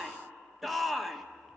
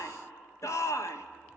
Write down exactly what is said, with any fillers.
Die!